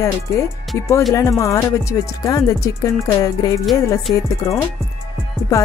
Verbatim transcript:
இருக்குது. இப்போது இதில் நம்ம ஆற வச்சு வச்சுருக்க அந்த சிக்கன் க கிரேவியை இதில் சேர்த்துக்கிறோம். இப்போ